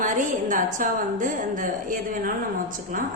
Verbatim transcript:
மாதிரி இந்த அச்சா வந்து அந்த எது வேணாலும் நம்ம வச்சுக்கலாம்.